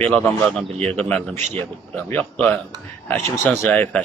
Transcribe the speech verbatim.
Belə adamlarla bir yerdə müəllim işləyə bilmirəm. Yox da həkimsən zəif həkim.